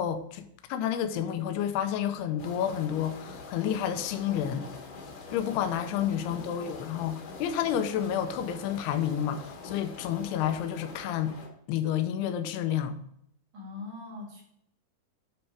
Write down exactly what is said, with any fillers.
哦，就看他那个节目以后，就会发现有很多很多很厉害的新人，就是不管男生女生都有。然后，因为他那个是没有特别分排名的嘛，所以总体来说就是看那个音乐的质量。哦，